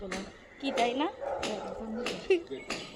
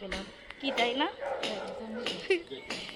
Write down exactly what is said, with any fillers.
পেলাম কি তাই না